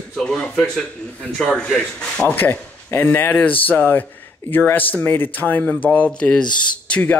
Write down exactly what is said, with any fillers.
So we're gonna fix it and, and charge Jason. Okay, and that is uh, your estimated time involved is two guys.